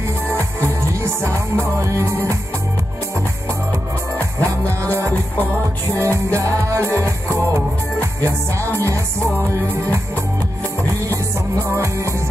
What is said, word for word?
Иди со мной, нам надо быть очень далеко. Я сам не свой, иди со мной.